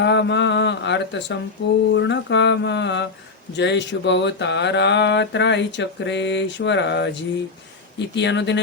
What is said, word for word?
अर्थ संपूर्ण कामा जय शुभवतारा त्राई चक्रेश्वराजी इति अनुदिन